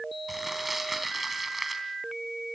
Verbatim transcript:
(no speech)